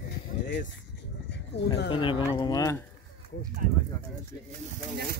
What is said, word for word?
Es una. Ahí pongo más.